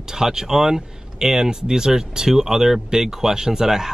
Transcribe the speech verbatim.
touch on. And these are two other big questions that I